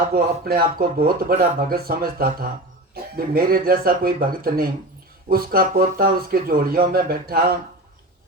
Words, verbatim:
वो अपने आप को बहुत बड़ा भगत समझता था, भी मेरे जैसा कोई भगत नहीं। उसका पोता उसके जोड़ियों में बैठा,